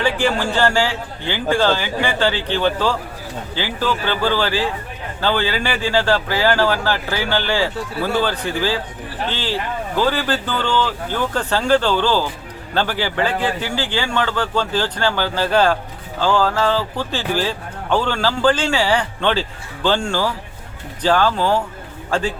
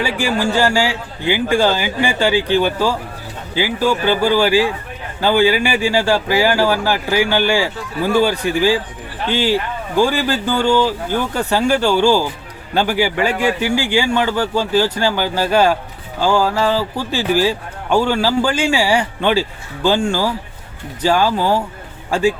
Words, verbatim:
ಬೆಳಗ್ಗೆ ಮುಂಜಾನೆ ಎಂಟು ಎಂಟನೇ ತಾರೀಕು ಇವತ್ತು ಎಂಟು ಫೆಬ್ರವರಿ ನಾವು ಎರಡನೇ ದಿನದ ಪ್ರಯಾಣವನ್ನು ಟ್ರೈನಲ್ಲೇ ಮುಂದುವರಿಸಿದ್ವಿ. ಈ ಗೌರಿಬಿದನೂರು ಯುವಕ ಸಂಘದವರು ನಮಗೆ ಬೆಳಗ್ಗೆ ತಿಂಡಿಗೆ ಏನು ಮಾಡಬೇಕು ಅಂತ ಯೋಚನೆ ಮಾಡಿದಾಗ ನಾವು ಕೂತಿದ್ವಿ. ಅವರು ನಮ್ಮ ಬಳಿನೇ ನೋಡಿ ಬನ್ನು ಜಾಮು ಅದಕ್ಕೆ